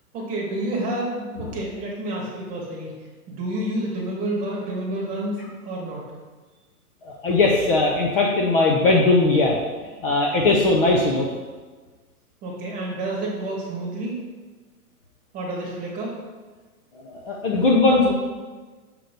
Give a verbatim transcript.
Okay, do you have? Okay, let me ask you personally. Do you use dimmable bu- dimmable bulbs or not? Uh, yes, uh, in fact, in my bedroom, yeah, uh, it is so nice, you know. Okay, and does it work smoothly or does it flicker? Uh, good ones,